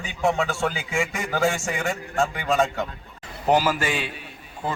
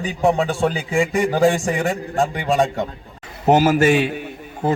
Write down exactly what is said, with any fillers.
சந்திப்போம் என்று சொல்லி கேட்டு நிறைவு செய்கிறேன். நன்றி, வணக்கம். ஓமந்தை